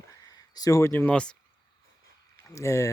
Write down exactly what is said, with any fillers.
Сьогодні в нас